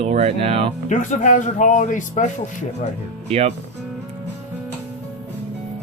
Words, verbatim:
right now. Dukes of Hazzard holiday special shit right here. Yep.